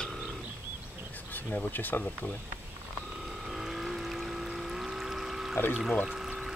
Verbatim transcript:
Zkusím neočesat vrtuli. A jde i zoomovat.